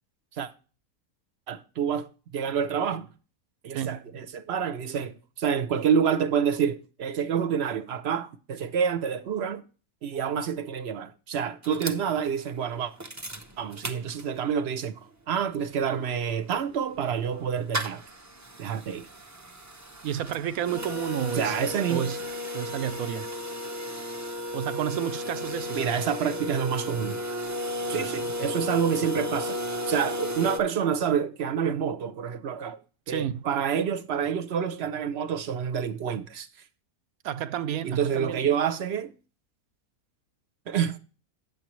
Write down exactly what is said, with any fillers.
O sea, tú vas llegando al trabajo, ellos Sí. se, eh, se paran y dicen, o sea, en cualquier lugar te pueden decir, eh, chequeo rutinario, acá te chequean, te depuran y aún así te quieren llevar. O sea, tú no tienes nada y dicen, bueno, vamos, vamos. Y entonces de camino te dicen, ah, tienes que darme tanto para yo poder dejar, dejarte ir. ¿Y esa práctica es muy común o, O sea, es, ese o, niño, es, o es aleatoria? O sea, ¿conoces muchos casos de esos? mira, esa práctica es lo más común. Sí, sí, eso es algo que siempre pasa. O sea, una persona sabe que andan en moto, por ejemplo, acá, que Sí. para ellos, para ellos todos los que andan en moto son delincuentes. Acá también, acá Entonces lo que también. ellos hacen es,